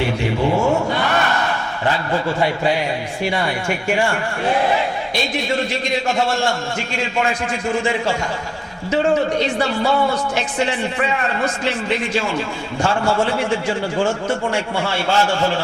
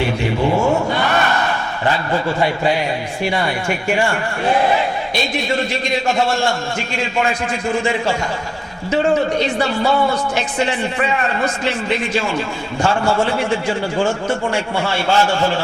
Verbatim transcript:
দেব না। রাখবো কোথায় প্রেম সিনায়, ঠিক কিনা? এই যে দুরূদ জিকিরের কথা বললাম, জিকিরের পরে এসেছে দুরূদের কথা। দুরূদ is the most excellent prayer Muslim religion। ধর্মাবলম্বীদের জন্য গুরুত্বপূর্ণ এক মহা ইবাদত হলো